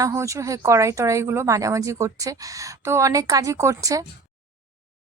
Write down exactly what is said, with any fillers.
হয়েছিল সেই কড়াই টড়াইগুলো মাঝামাঝি করছে, তো অনেক কাজই করছে।